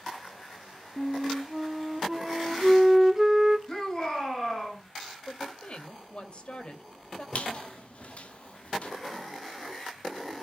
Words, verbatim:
But the thing, once started,